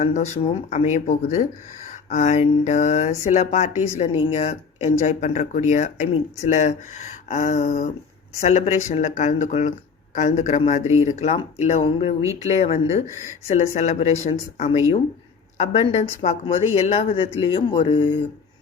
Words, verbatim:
சந்தோஷமும் அமைய போகுது. அண்டு சில பார்ட்டிஸில் நீங்கள் என்ஜாய் பண்ணுறக்கூடிய ஐ மீன் சில செலிப்ரேஷனில் கலந்து கொள் கலந்துக்கிற மாதிரி இருக்கலாம். இல்லை உங்கள் வீட்டிலே வந்து சில செலிப்ரேஷன்ஸ் அமையும். அபண்டன்ஸ் பார்க்கும்போது எல்லா விதத்துலேயும் ஒரு